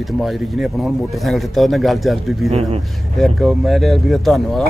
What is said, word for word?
ਮਾਜਰੀ ਜੀ ਨੇ ਆਪਣਾ ਹੁਣ ਮੋਟਰਸਾਈਕਲ ਦਿੱਤਾ, ਉਹਨੇ ਗੱਲ ਚੱਲ ਪਈ ਵੀਰੇ ਨਾਲ। ਇੱਕ ਮੈਂ ਕਿਹਾ ਵੀਰੇ ਧੰਨਵਾਦ।